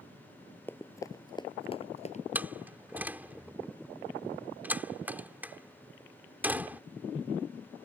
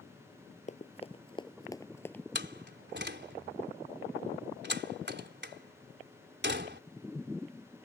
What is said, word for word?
(no speech)